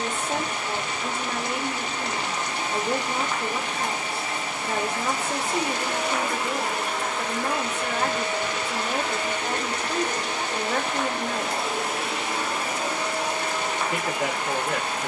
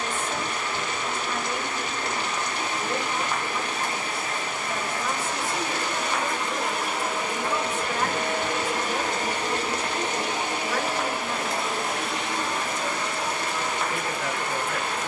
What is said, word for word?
Think of that for a bit.